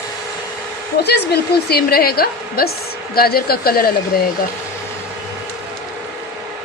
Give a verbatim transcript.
Process बिल्कुल same रहेगा, बस गाजर का कलर अलग रहेगा।